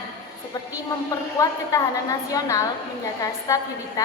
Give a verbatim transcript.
seperti memperkuat ketahanan nasional, menjaga stabilitas